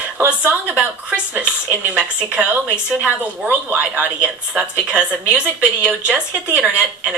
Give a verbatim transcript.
Well, a song about Christmas in New Mexico may soon have a worldwide audience. That's because a music video just hit the internet and